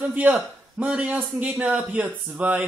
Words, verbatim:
fünf vier. Mal den ersten Gegner ab hier. zwei